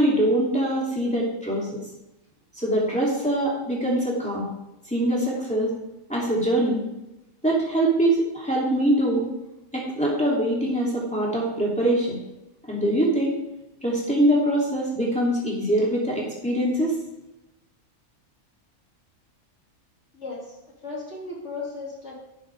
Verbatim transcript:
we don't uh, see that process. So the trust uh, becomes a calm, seeing a success as a journey that help me, help me to accept a waiting as a part of preparation. And do you think trusting the process becomes easier with the experiences? Yes, trusting the process that